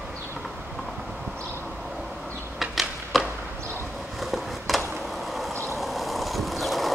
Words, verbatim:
(no speech)